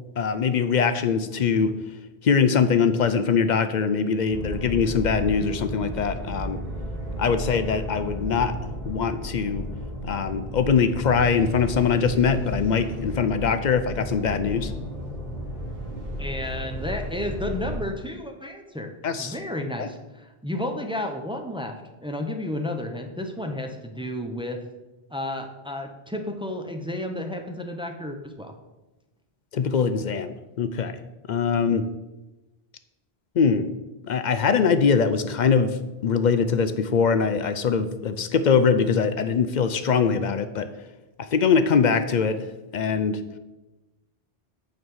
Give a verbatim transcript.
uh, maybe reactions to hearing something unpleasant from your doctor, maybe they, they're giving you some bad news or something like that, um, I would say that I would not want to um, openly cry in front of someone I just met, but I might in front of my doctor if I got some bad news. And that is the number two answer. Yes. Very nice. You've only got one left, and I'll give you another hint. This one has to do with uh, a typical exam that happens at a doctor as well. Typical exam. Okay. Um, hmm. I, I had an idea that was kind of related to this before, and I, I sort of have skipped over it because I, I didn't feel as strongly about it, but I think I'm going to come back to it. And